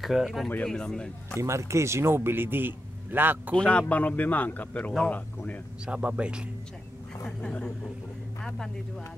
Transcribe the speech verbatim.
Come chiamano? I marchesi nobili di Laconi. Sabba non vi manca però, no. Laconi. Sabba belli. Cioè.